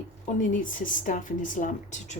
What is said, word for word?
only needs his staff and his lamp to